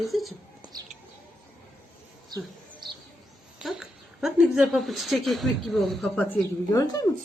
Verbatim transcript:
Teyzeciğim. Bak. Bak ne güzel papuç çiçek ekmek gibi oldu. Papatya gibi. Gördün mü?